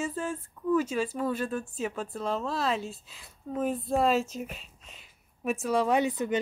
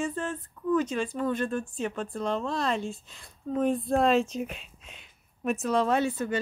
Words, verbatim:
Я соскучилась. Мы уже тут все поцеловались. Мой зайчик. Мы целовались, угорали.